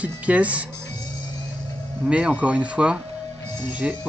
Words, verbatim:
petite pièce, mais encore une fois, j'ai